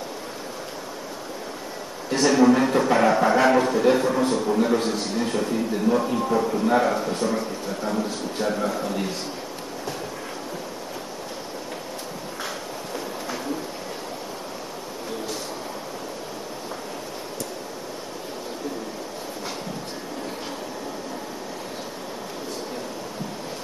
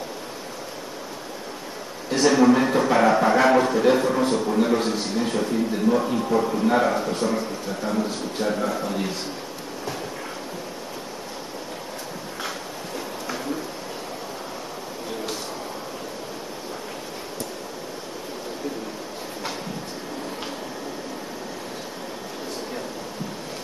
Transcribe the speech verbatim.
Es el momento para apagar los teléfonos o ponerlos en silencio a fin de no importunar a las personas que tratamos de escuchar la audiencia.